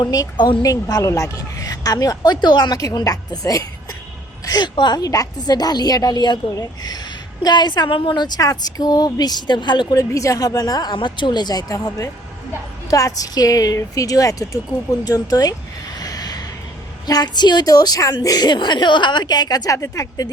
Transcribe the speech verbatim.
অনেক অনেক ভালো লাগে। আমি ওই তো আমাকে এখন ডাকতেছে, ও আমি ডাকতেছে ডালিয়া ডালিয়া করে। গাইস আমার মনে হচ্ছে আজকেও বৃষ্টিতে ভালো করে ভিজা হবে না, আমার চলে যাইতে হবে। তো আজকের ভিডিও এতটুকু পর্যন্তই রাখছি। ওই তো সামনে মানে ও আমাকে একা ছাদে থাকতে